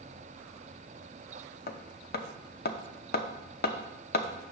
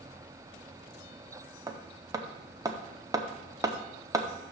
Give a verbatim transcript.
(no speech)